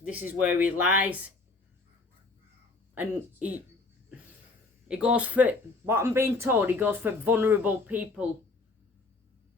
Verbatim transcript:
this is where he lies. And he he goes for, what I'm being told, he goes for vulnerable people.